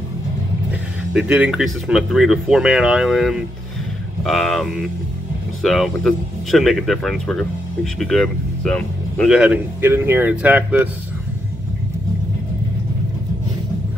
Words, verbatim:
They did increase this from a three to four man island, um, so it does, shouldn't make a difference. We're, we should be good. So I'm gonna go ahead and get in here and attack this.